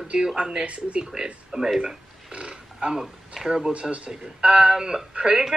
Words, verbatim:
do on this Uzi quiz? Amazing. I'm a terrible test taker. Um, pretty good.